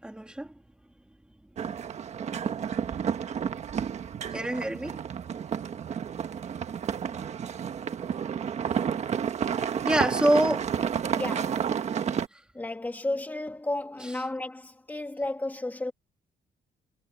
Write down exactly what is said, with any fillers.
Anusha, can you hear me? Yeah, so Yeah, like a social com- now next is like a social